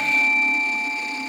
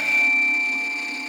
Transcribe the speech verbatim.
(no speech)